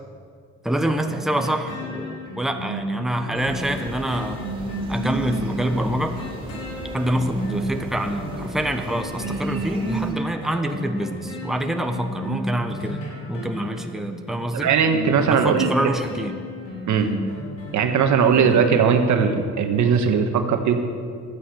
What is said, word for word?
فلازم الناس تحسبها صح. ولا يعني انا حاليا شايف ان انا اكمل في مجال البرمجه لحد ما اخد فكره عن حرفيا، يعني خلاص استقر فيه لحد ما يبقى عندي فكره بيزنس، وبعد كده بفكر ممكن اعمل كده ممكن ما اعملش كده. انت فاهم قصدي؟ يعني انت ما مثلا قول اخدش قرار مش لي حكيم. امم يعني انت مثلا قول لي دلوقتي، لو انت ال- البيزنس اللي بتفكر فيه